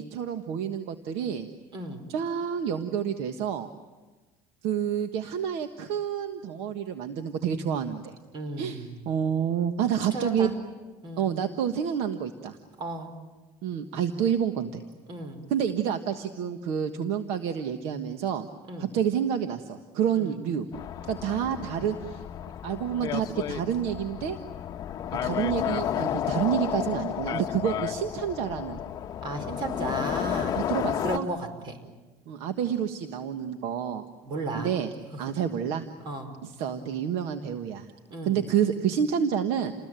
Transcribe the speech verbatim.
처럼 보이는 것들이 음. 쫙 연결이 돼서 그게 하나의 큰 덩어리를 만드는 거 되게 좋아하는데. 음. 어, 아, 나 갑자기 음. 어, 나 또 생각나는 거 있다. 어. 음, 아, 이거 또 일본 건데. 음. 근데 네가 아까 지금 그 조명 가게를 얘기하면서 음. 갑자기 생각이 났어. 그런 류. 그러니까 다 다른, 알고 보면 다 이렇게 다른 얘기인데 다른 얘기, 아니, 다른 얘기까지는 아니고. 근데 그거 그 신참자라는. 아, 신참자. 들어봤어? 그런 거 같아. 어, 아베 히로시 나오는 거. 몰라. 근데, 아, 잘 몰라? 어. 있어. 되게 유명한 배우야. 음. 근데 그, 그 신참자는